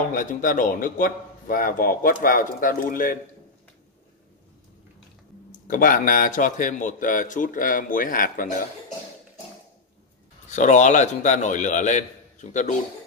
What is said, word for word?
là chúng ta đổ nước quất và vỏ quất vào, chúng ta đun lên. Các bạn cho thêm một chút muối hạt vào nữa. Sau đó là chúng ta nổi lửa lên, chúng ta đun.